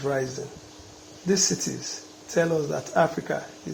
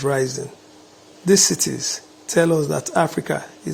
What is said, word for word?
rising. These cities tell us that Africa is